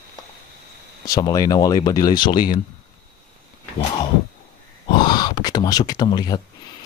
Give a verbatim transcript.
sama lain awal ibadillah solihin. Wow, wah, begitu masuk kita melihat